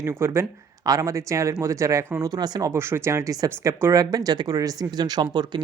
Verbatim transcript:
Continue করবেন। আর আমাদের চ্যানেলের মধ্যে যারা এখনও নতুন আছেন অবশ্যই চ্যানেলটি সাবস্ক্রাইব করে রাখবেন, যাতে করে রেসিং পিজন সম্পর্কে